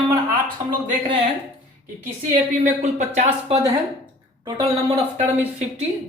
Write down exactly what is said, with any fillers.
number आठ हम लोग देख रहे हैं कि किसी एपी में कुल पचास पद है, total number of term is fifty,